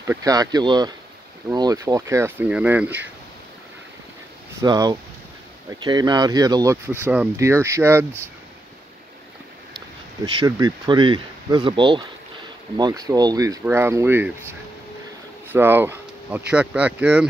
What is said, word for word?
spectacular. They're only forecasting an inch. So I came out here to look for some deer sheds. They should be pretty visible amongst all these brown leaves. So I'll check back in